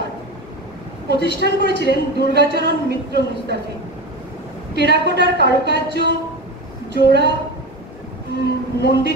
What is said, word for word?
প্রতিষ্ঠান করেছিলেন দুর্গাচরণ মিত্র মুস্তাফি। টেরাকোটার কারুকার্য, জোড়া মন্দির